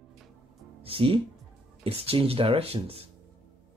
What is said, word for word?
See, it's changed directions.